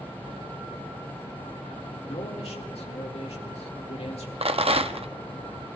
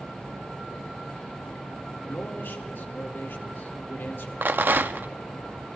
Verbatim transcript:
No issues, no issues. Good answer.